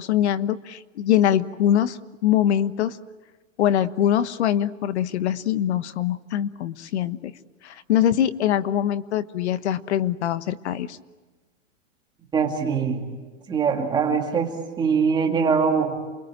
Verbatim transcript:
soñando y en algunos momentos o en algunos sueños, por decirlo así, no somos tan conscientes. No sé si en algún momento de tu vida te has preguntado acerca de eso. Ya sí, sí, a, a veces sí he llegado